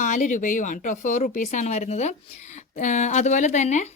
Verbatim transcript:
നാല് രൂപയുമാണ് കേട്ടോ. ഫോർ റുപ്പീസാണ് വരുന്നത്. അതുപോലെ തന്നെ